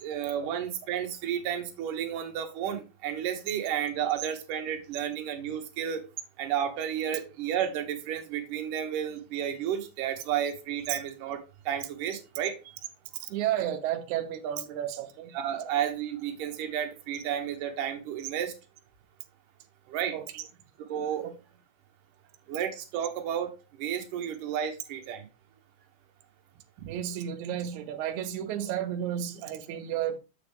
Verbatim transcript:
uh, one spends free time scrolling on the phone endlessly, and the other spend it learning a new skill. And after year year, the difference between them will be a huge. That's why free time is not time to waste, right? Yeah, yeah, that can be counted as something. Uh, as we, we can say that free time is the time to invest, right? Okay. So let's talk about ways to utilize free time. Ways to utilize freedom. I guess you can start because I feel you're